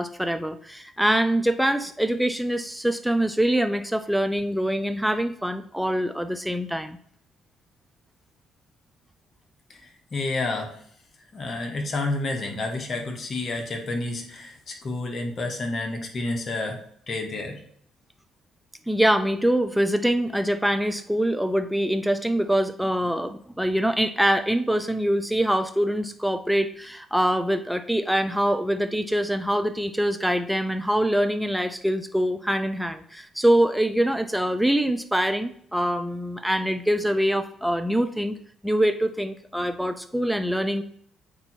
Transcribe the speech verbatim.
last forever. And Japan's education is, system is really a mix of learning, growing, and having fun all at the same time. Yeah, uh, it sounds amazing. I wish I could see a Japanese school in person and experience a day there. Yeah, me too. Visiting a Japanese school uh, would be interesting because, uh, uh, you know, in uh, in person you will see how students cooperate uh, with a te- and how with the teachers and how the teachers guide them and how learning and life skills go hand in hand. So uh, you know, it's uh, really inspiring, um, and it gives a way of uh, new think, new way to think uh, about school and learning